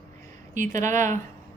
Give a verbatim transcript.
ಈ ಥರ